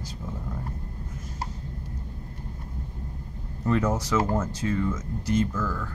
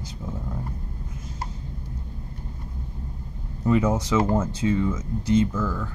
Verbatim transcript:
Spell that right. We'd also want to deburr.